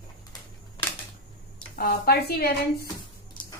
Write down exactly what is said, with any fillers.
Uh, perseverance.